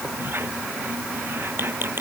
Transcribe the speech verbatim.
(no speech)